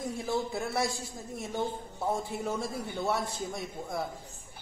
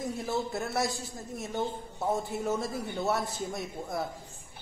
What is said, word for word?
ding hello paralysis na ding hello pau thelo na ding hello an siam ai po